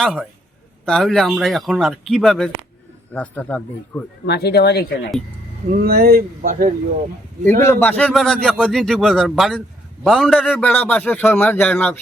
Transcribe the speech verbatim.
হয় তাহলে আমরা এখন আর কিভাবে রাস্তাটা দেই? মাটি দেওয়া দিচ্ছে না, এগুলো বাঁশের বেড়া দিয়ে কদিন ঠিক বাজার বাড়ির বাউন্ডারির বেড়া বাঁশের ছয় মাস যায় না।